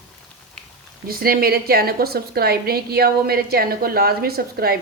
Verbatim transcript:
जिसने मेरे चैनल को सब्सक्राइब नहीं किया वो मेरे चैनल को लाजमी सब्सक्राइब